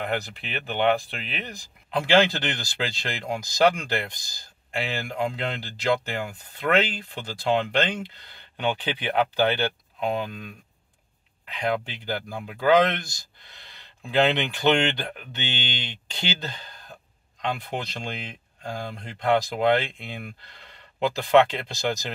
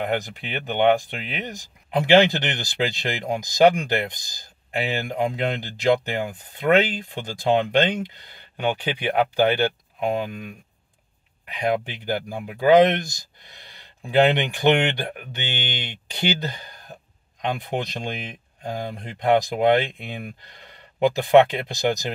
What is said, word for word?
has appeared the last two years. I'm going to do the spreadsheet on sudden deaths, and I'm going to jot down three for the time being, and I'll keep you updated on how big that number grows. I'm going to include the kid, unfortunately, um, who passed away in What the Fuck episode seventy.